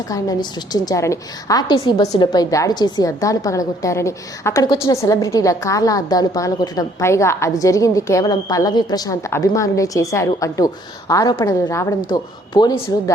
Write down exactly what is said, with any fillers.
కాండాన్ని సృష్టించారని, ఆర్టీసీ బస్సులపై దాడి చేసి అద్దాలు పగలగొట్టారని, అక్కడికి వచ్చిన సెలబ్రిటీల కార్ల అద్దాలు పగలగొట్టడం, పైగా అది జరిగింది కేవలం పల్లవి ప్రశాంత్ అభిమానులే చేశారు అంటూ ఆరోపణలు రావడంతో పోలీసులు